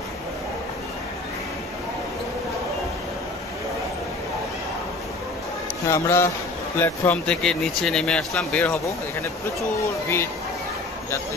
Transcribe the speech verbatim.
আমরা প্ল্যাটফর্ম থেকে নিচে নেমে আসলাম, বের হব। এখানে প্রচুর ভিড় যাত্রী